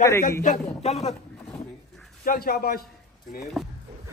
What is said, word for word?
करेगी। चल चल चल शाबाश।